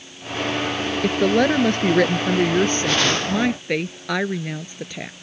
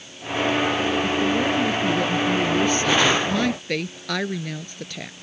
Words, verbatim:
If the letter must be written under your seal, my faith, I renounce the task.